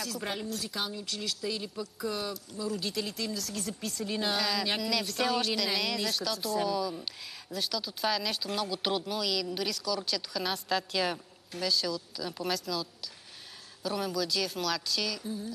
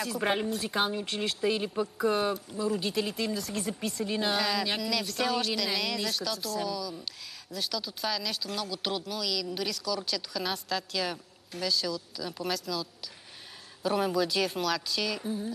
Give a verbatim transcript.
си избрали музикални училища или пък а, родителите им да са ги записали на а, някакви не, музикални или не? Не, не защото, защото това е нещо много трудно и дори скоро четох една статия, беше от, поместена от Румен Бояджиев младши, mm-hmm.